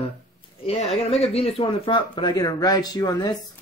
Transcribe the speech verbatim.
Uh, yeah, I gotta make a Venus one on the front, but I get a ride shoe on this.